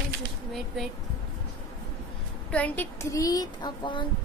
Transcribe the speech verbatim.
wait wait twenty-three upon